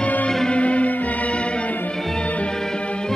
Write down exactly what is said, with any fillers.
(no speech)